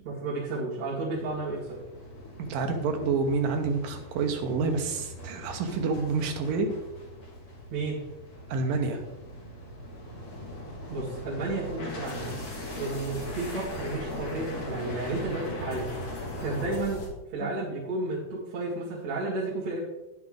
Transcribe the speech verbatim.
بس ما بيكسبوش على طول، بيطلعوا انهم يخسروا. انت عارف برضو مين عندي منتخب كويس والله، بس حصل فيه دروب مش طبيعي. مين؟ المانيا. بص المانيا في فقر مش طبيعي يعني، انت دلوقتي في العالم كان دايما في العالم بيكون من التوب فايف مثلا في العالم لازم يكون في